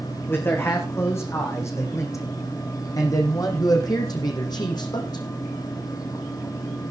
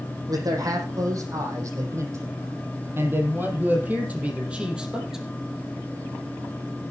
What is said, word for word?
with their half-closed eyes they blinked, and then one who appeared to be their chief spoke to them.